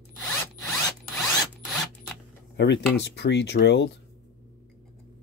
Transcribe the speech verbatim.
Everything's pre-drilled.